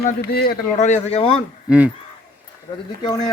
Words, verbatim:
যদি একটা লটারি আছে কেমন এটা যদি কেউ